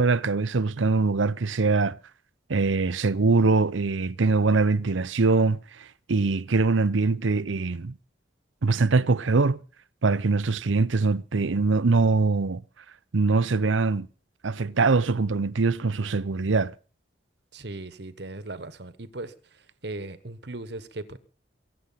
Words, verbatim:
la cabeza buscando un lugar que sea eh, seguro, eh, tenga buena ventilación y crea un ambiente eh, bastante acogedor para que nuestros clientes no, te- no, no, no se vean afectados o comprometidos con su seguridad. Sí, sí, tienes la razón. Y pues eh, un plus es que pues,